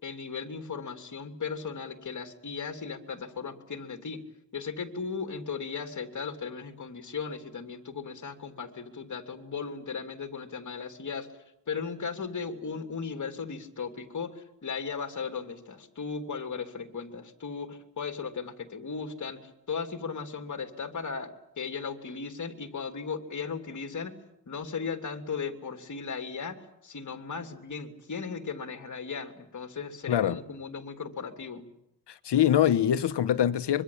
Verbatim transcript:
el nivel de información personal que las I As y las plataformas tienen de ti. Yo sé que tú en teoría aceptas los términos y condiciones y también tú comienzas a compartir tus datos voluntariamente con el tema de las I As, pero en un caso de un universo distópico, la I A va a saber dónde estás tú, cuáles lugares frecuentas tú, cuáles son los temas que te gustan, toda esa información va a estar para que ellos la utilicen y cuando digo ellas la utilicen, no sería tanto de por sí la I A, sino más bien quién es el que maneja la I A. Entonces sería como Claro. un mundo muy corporativo. Sí, no, y eso es completamente cierto.